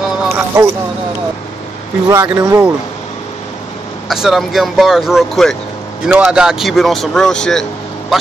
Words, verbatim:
Oh, we rocking and rolling. I said I'm getting bars real quick. You know I gotta keep it on some real shit.